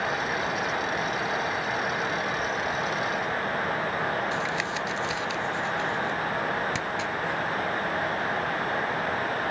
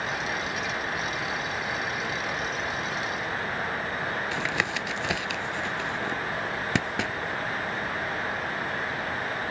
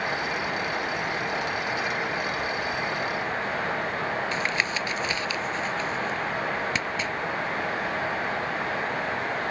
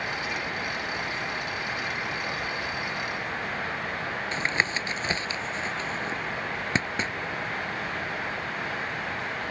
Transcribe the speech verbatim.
(no speech)